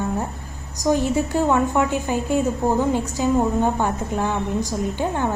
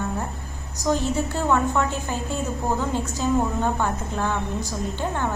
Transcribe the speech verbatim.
so இதுக்கு one forty ஃபைவ்க்கு இது போதும், நெக்ஸ்ட் டைம் ஒழுங்காக பார்த்துக்கலாம் அப்படின்னு சொல்லிட்டு நான்